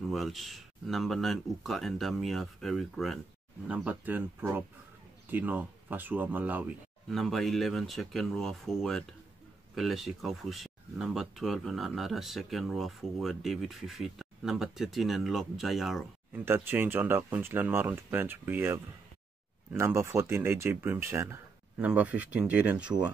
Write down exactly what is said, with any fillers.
Welch. Number nine, Uka and Dummy of Eric Grant. Number ten, prop Tino Fasua Malawi. Number eleven, second row forward Pelesi Kaufusi. Number twelve and another second row forward David Fifita. Number thirteen and lock Jayaro. Interchange on the Queensland Maroons bench we have number fourteen A J Brimson. Number fifteen Jaden Chua.